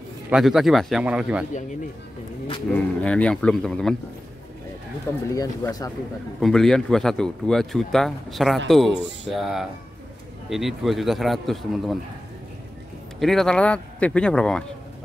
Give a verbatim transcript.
Lanjut lagi Mas, yang mana lagi Mas? Yang ini, yang ini. Hmm, yang ini yang belum teman-teman. Ini pembelian dua puluh satu tadi. Pembelian dua puluh satu, dua juta seratus. Ya. Ini dua juta seratus teman-teman. Ini rata-rata T B-nya berapa Mas?